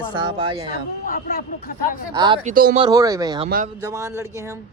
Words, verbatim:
सांप आ जाए। आपकी तो उम्र हो रही है, हम जवान लड़के हैं हम।